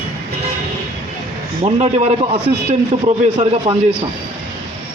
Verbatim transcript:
మొన్నటి వరకు అసిస్టెంట్ ప్రొఫెసర్గా పనిచేసిన.